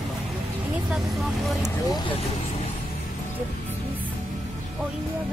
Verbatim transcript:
Ini seratus lima puluh ribu. Oh iya.